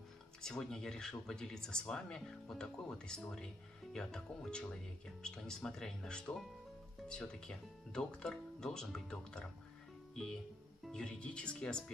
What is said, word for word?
Сегодня я решил поделиться с вами вот такой вот историей и о таком вот человеке, что несмотря ни на что, все-таки доктор должен быть доктором. И юридический аспект